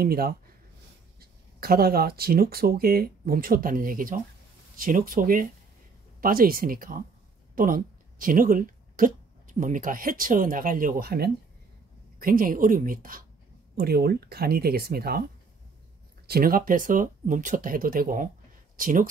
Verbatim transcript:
입니다. 가다가 진흙 속에 멈췄다는 얘기죠. 진흙 속에 빠져 있으니까, 또는 진흙을 그 뭡니까 헤쳐 나가려고 하면 굉장히 어려움이 있다. 어려울 간이 되겠습니다. 진흙 앞에서 멈췄다 해도 되고, 진흙